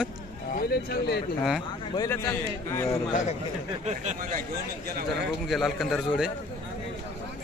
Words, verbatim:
बरं बरं जरा बघून गेला अलकंदर जोडे